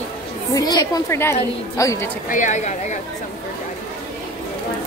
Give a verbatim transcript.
We take one for Daddy. Oh, you did take one. Oh, yeah, I got it. I got something for Daddy.